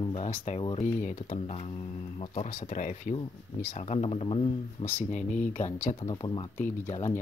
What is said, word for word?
membahas teori yaitu tentang motor setir E V U. Misalkan teman-teman mesinnya ini gancet ataupun mati di jalan ya.